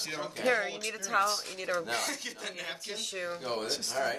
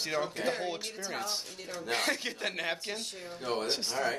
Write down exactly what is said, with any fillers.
You know, okay. Here, you need experience. a towel. You need a. No. Get that napkin. Tissue. Go with it. All right.